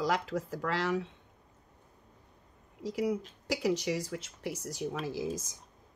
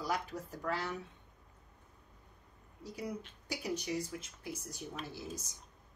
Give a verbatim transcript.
overlapped with the brown. You can pick and choose which pieces you want to use.